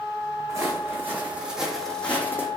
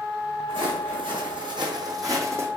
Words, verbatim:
(no speech)